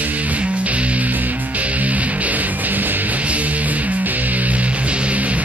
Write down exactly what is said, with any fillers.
(no speech)